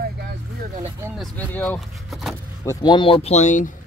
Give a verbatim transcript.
All right, guys, we are going to end this video with one more plane.